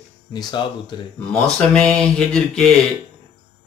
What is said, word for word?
निसाब उतरे। मौसम हिज्र के